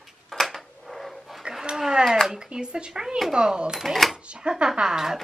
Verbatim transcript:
Good. You can use the triangles. Nice job.